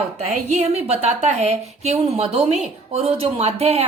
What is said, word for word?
होता है, ये हमें बताता है कि उन मदों में और वो जो माध्य है